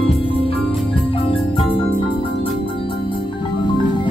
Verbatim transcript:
(no speech)